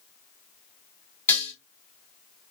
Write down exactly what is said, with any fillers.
(no speech)